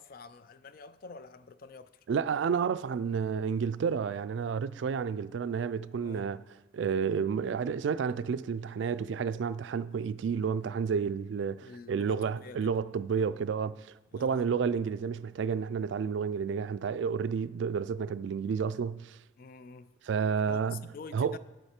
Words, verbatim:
عن المانيا اكتر ولا عن بريطانيا اكتر؟ لا انا اعرف عن انجلترا، يعني انا قريت شويه عن انجلترا ان هي بتكون اه آه، آه، سمعت عن تكلفه الامتحانات، وفي حاجه اسمها امتحان او اي تي اللي هو امتحان زي ال- اللغه اللغه الطبيه اللغه كده. الطبيه وكده اه. وطبعا اه. اللغه الانجليزيه مش محتاجه ان احنا نتعلم لغه انجليزيه، احنا اوريدي دراستنا كانت بالانجليزي اصلا. امم. هو بس اللي هو كده فهو